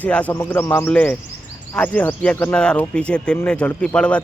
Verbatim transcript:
આ સમગ્ર મામલે આ જે હત્યા કરનાર આરોપી છે તેમને ઝડપી પાડવા